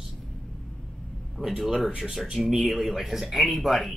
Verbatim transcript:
I'm going to do a literature search immediately. Like, has anybody